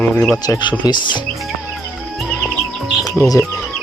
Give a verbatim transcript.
মুরগির বাচ্চা একশো পিস। এই যে